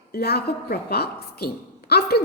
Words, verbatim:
Ladhaprabha scheme. After